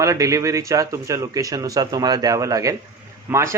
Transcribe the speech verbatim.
मला delivery charge तुमच्या लोकेशननुसार तुम्हाला द्यावं लागेल. माशा